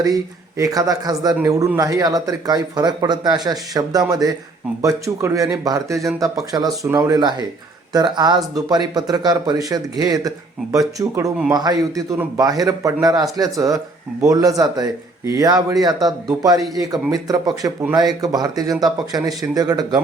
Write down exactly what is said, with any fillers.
तरी एखादा खासदार निवडून नाही आला तरी काही फरक पडत नाही अशा शब्दामध्ये बच्चू कडू यांनी भारतीय जनता पक्षाला सुनावलेलं आहे। तर आज दुपारी पत्रकार परिषद घेत बच्चू कडू महायुतीतून बाहेर पडणार असल्याचं बोललं जात आहे। यावेळी आता दुपारी एक मित्रपक्ष पुन्हा एक भारतीय जनता पक्षाने शिंदे गट गम